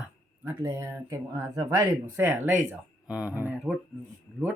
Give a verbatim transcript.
એટલે કે વાળીનું છે લઈ જાઓ અને રોટ લોટ